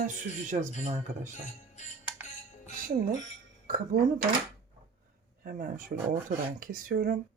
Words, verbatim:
Süzeceğiz bunu arkadaşlar. Şimdi kabuğunu da hemen şöyle ortadan kesiyorum.